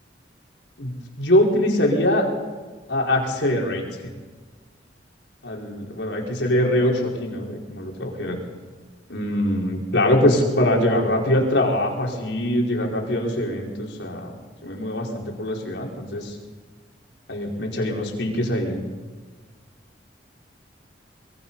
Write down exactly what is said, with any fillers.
Yo utilizaría a Accelerate. Al- bueno, hay que ser R ocho aquí, no sé cómo lo tradujeran. Mm, claro, pues para llegar rápido al trabajo, así, llegar rápido a los eventos. Ah, yo me muevo bastante por la ciudad, entonces ahí me echaría unos piques ahí.